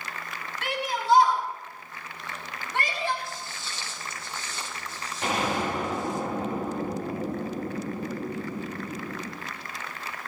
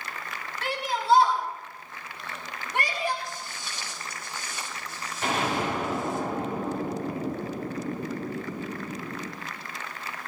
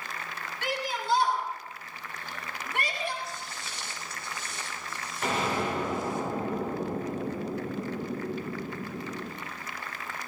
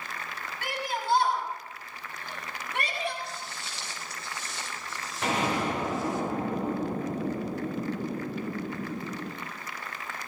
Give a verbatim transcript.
Leave me alone! Leave me alone!